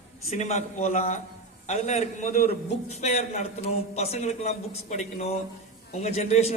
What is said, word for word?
சினிமாக்கு போகலாம். அதெல்லாம் இருக்கும்போது ஒரு புக் ஃபேர் நடத்தணும், பசங்களுக்கெல்லாம் புக்ஸ் படிக்கணும். உங்க ஜென்ரேஷன்